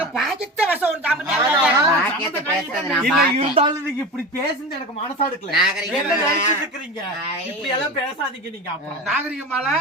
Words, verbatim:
பாக்கெட்ட வசம் பாக்கெட்ட பேசுறது நான் இல்ல இருந்தாலும் நீங்க இப்படி பேசுறது எனக்கு மனசு அடுக்கல. நாகரிகமா நினைச்சிட்டு இருக்கீங்க. இப்படி எல்லாம் பேசாதீங்க நீங்க. அப்புறம் நாகரிகமால